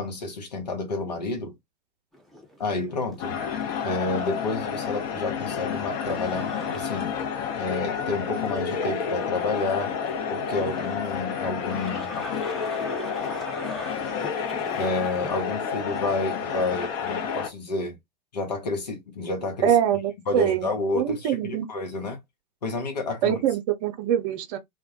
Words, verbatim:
ser sustentada pelo marido, aí pronto. É, depois você já consegue uma, trabalhar, assim, é, ter um pouco mais de tempo para trabalhar, porque algum, algum, é, algum filho vai, vai, como posso dizer, já está crescido, já tá crescido, é, pode sei. ajudar o outro, esse tipo de coisa, né? Pois, amiga, Eu acaba de entendo do seu ponto de vista.